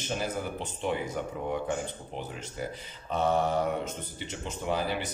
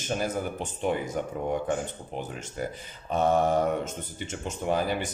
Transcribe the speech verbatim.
više ne zna da postoji zapravo akademsko pozorište. A što se tiče poštovanja, mislim